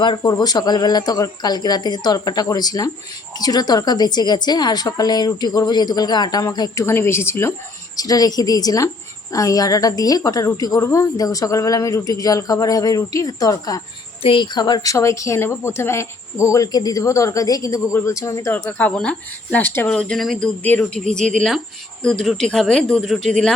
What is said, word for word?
আবার করবো সকালবেলা তো কালকে রাতে যে তরকাটা করেছিলাম কিছুটা তরকা বেঁচে গেছে, আর সকালে রুটি করব যেহেতু কালকে আটা মাখা একটুখানি বেশি ছিল সেটা রেখে দিয়েছিলাম। এই আটাটা দিয়ে কটা রুটি করব। দেখো সকালবেলা আমি রুটি জল খাবারে হবে রুটি আর তরকা, তো এই খাবার সবাই খেয়ে নেবো। প্রথমে গুগলকে দিয়ে দেবো তরকা দিয়ে, কিন্তু গুগল বলছে আমি তরকা খাবো না। লাস্টে আবার ওর জন্য আমি দুধ দিয়ে রুটি ভিজিয়ে দিলাম, দুধ রুটি খাবে, দুধ রুটি দিলাম।